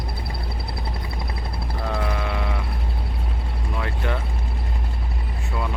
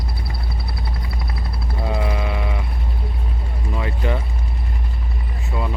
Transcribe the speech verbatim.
নয়টা